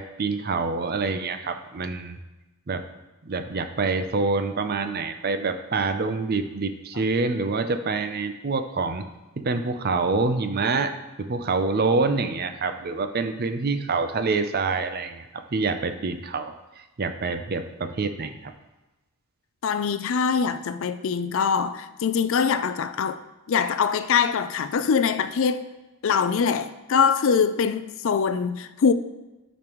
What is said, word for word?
ปีนเขาอะไรอย่างเงี้ยครับมันแบบแบบอยากไปโซนประมาณไหนไปแบบป่าดงดิบดิบชื้นหรือว่าจะไปในพวกของที่เป็นภูเขาหิมะหรือภูเขาโล้นอย่างเงี้ยครับหรือว่าเป็นพื้นที่เขาทะเลทรายอะไรอย่างเงี้ยครับที่อยากไปปีนเขาอยากไปแบบประเภทไหนครับตอนนี้ถ้าอยากจะไปปีนก็จริงๆก็อยากเอาจากเอาอยากจะเอาใกล้ๆก่อนค่ะก็คือในประเทศเรานี่แหละก็คือเป็นโซนภู